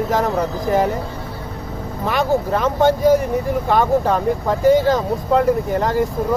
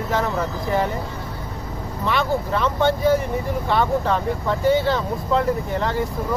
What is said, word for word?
విధానం రద్దు చేయాలి. మాకు గ్రామ పంచాయతీ నిధులు కాకుండా మీకు ప్రత్యేక మున్సిపాలిటీ నుంచి ఎలాగ ఇస్తున్నారో